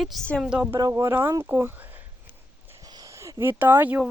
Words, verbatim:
Всім доброго ранку. Вітаю